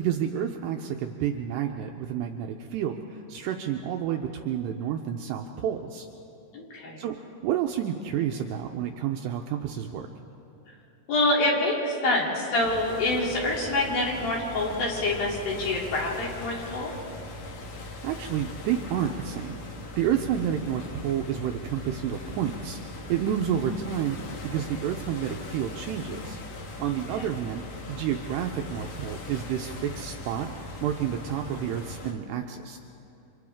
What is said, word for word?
because the Earth acts like a big magnet with a magnetic field stretching all the way between the North and South poles. Okay. So what else are you curious about when it comes to how compasses work? Well, it makes sense. So is Earth's magnetic North Pole the same as the geographic North Pole? Actually, they aren't the same. The Earth's magnetic North Pole is where the compass needle points. It moves over time because the Earth's magnetic field changes. On the other hand, the geographic North Pole is this fixed spot marking the top of the Earth's spinning axis.